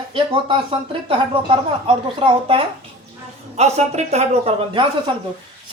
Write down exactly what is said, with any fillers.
एक होता है संतृप्त हाइड्रोकार्बन और दूसरा होता है असंतृप्त हाइड्रोकार्बन। ध्यान से समझो,